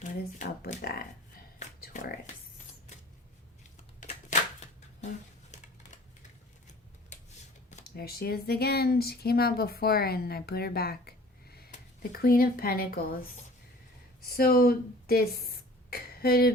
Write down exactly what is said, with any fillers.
What is up with that, Taurus? Oh. There she is again. She came out before and I put her back. The Queen of Pentacles. So this could have